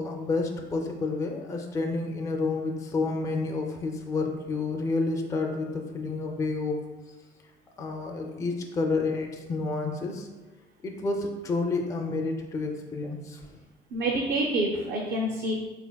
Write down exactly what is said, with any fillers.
best possible way. Uh, standing in a room with so many of his work, you really start with the feeling away of uh, each color and its nuances. It was truly a meditative experience. Meditative, I can see